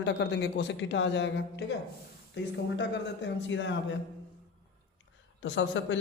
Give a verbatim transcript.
उल्टा कर देंगे कोसेक थीटा आ जाएगा। ठीक है, तो इसका उल्टा कर देते हैं हम सीधा यहाँ पे। तो सबसे पहले